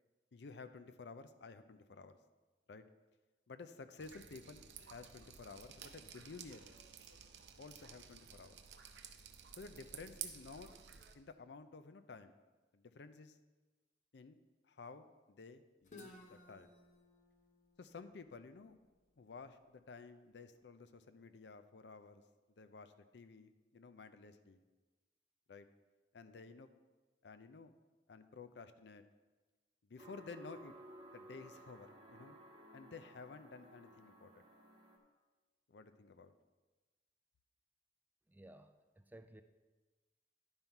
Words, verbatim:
You have twenty-four hours, I have twenty-four hours, right? But a successful people has twenty-four hours, but a billionaire also have twenty-four hours. So the difference is not in the amount of you know time. The difference is in how they use the time. So some people, you know, waste the time, they scroll the social media for hours, they watch the T V, you know, mindlessly, right? And they, you know, and you know, and procrastinate. Before they know it, the day is over, you know, and they haven't done anything about it. What do you think about? Yeah, exactly.